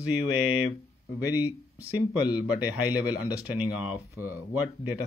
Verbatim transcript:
you a very simple but a high level understanding of uh, what data